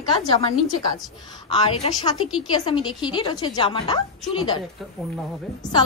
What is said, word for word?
কাজ, জামার নিচে কাজ। আর এটার সাথে কি কি আছে আমি দেখিয়ে দিই। এটা হচ্ছে জামাটা চুড়িদার, একটা ওড়না হবে,